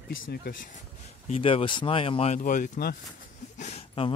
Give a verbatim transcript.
Пісенька. Йде весна, я маю два вікна.